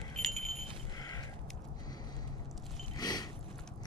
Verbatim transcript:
(no speech)